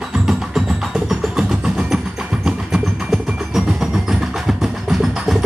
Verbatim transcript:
(no speech)